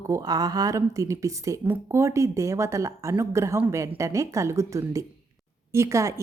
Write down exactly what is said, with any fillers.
ఆహారం తినిపిస్తే ముక్కోటి దేవతల అనుగ్రహం వెంటనే కలుగుతుంది. ఇక